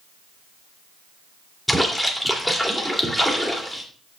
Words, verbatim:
(no speech)